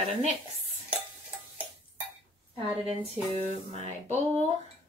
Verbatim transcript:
Add a mix. Add it into my bowl.